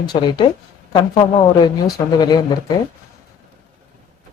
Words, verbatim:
சொல்லிட்டு கன்ஃபார்மாக ஒரு நியூஸ் வந்து வெளியே வந்திருக்கு.